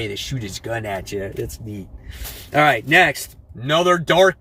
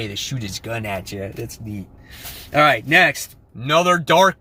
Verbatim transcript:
to shoot his gun at you. It's neat. All right, next, another dark